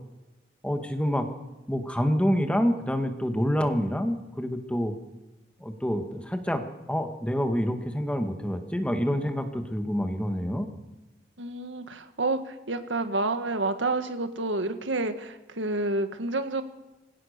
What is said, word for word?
어 지금 막 뭐 감동이랑 그다음에 또 놀라움이랑 그리고 또 어 또 살짝 '어 내가 왜 이렇게 생각을 못 해 봤지?' 막 이런 생각도 들고 막 이러네요. 음. 어 약간 마음에 와 닿으시고 또 이렇게 그 긍정적